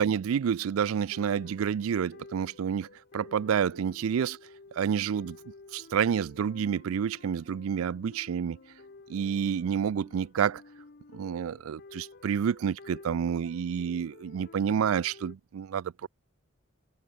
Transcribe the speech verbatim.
они двигаются и даже начинают деградировать, потому что у них пропадает интерес, они живут в в стране с другими привычками, с другими обычаями и не могут никак, м, э, то есть привыкнуть к этому и не понимают, что надо